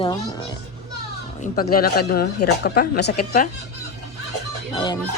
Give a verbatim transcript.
Oh, yung paglalakad mo, hirap ka pa? Masakit pa? Ayan.